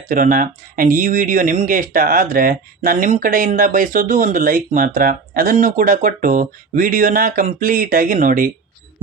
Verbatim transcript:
ಆಗ್ತಿರೋಣ. And ಈ video ನಿಮಗೆ ಇಷ್ಟ ಆದರೆ ನಾನು ನಿಮ್ಮ ಕಡೆಯಿಂದ ಬಯಸೋದು ಒಂದು ಲೈಕ್ ಮಾತ್ರ, ಅದನ್ನು ಕೂಡ ಕೊಟ್ಟು ವಿಡಿಯೋನ ಕಂಪ್ಲೀಟಾಗಿ ನೋಡಿ.